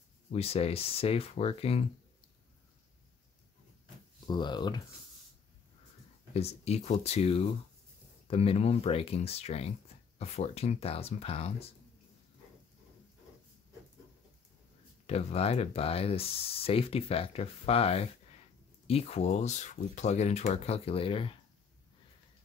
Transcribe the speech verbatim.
we say safe working load is equal to the minimum breaking strength of fourteen thousand pounds divided by the safety factor five equals, we plug it into our calculator,